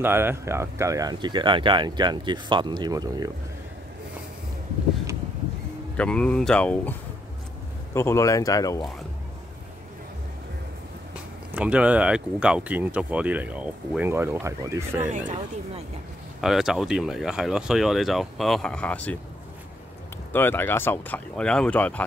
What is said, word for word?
但係咧，有隔離有人結嘅，有人隔人有人結婚添喎，仲要。咁就都好多僆仔喺度玩。我唔知係咪喺古舊建築嗰啲嚟㗎，我估應該都係嗰啲 friend 嚟。酒店嚟嘅。係啊，酒店嚟嘅，係咯，所以我哋就喺度行下先。多謝大家收睇，我陣間會再嚟拍。